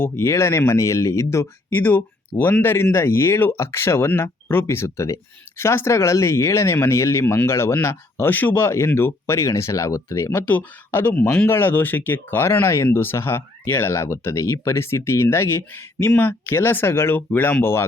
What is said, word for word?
ಏಳನೇ ಮನೆಯಲ್ಲಿ ಇದ್ದು ಇದು ಒಂದರಿಂದ ಏಳು ಅಕ್ಷವನ್ನು ರೂಪಿಸುತ್ತದೆ. ಶಾಸ್ತ್ರಗಳಲ್ಲಿ ಏಳನೇ ಮನೆಯಲ್ಲಿ ಮಂಗಳವನ್ನು ಅಶುಭ ಎಂದು ಪರಿಗಣಿಸಲಾಗುತ್ತದೆ ಮತ್ತು ಅದು ಮಂಗಳ ದೋಷಕ್ಕೆ ಕಾರಣ ಎಂದು ಸಹ ಹೇಳಲಾಗುತ್ತದೆ. ಈ ಪರಿಸ್ಥಿತಿಯಿಂದಾಗಿ ನಿಮ್ಮ ಕೆಲಸಗಳು ವಿಳಂಬವಾಗುತ್ತವೆ.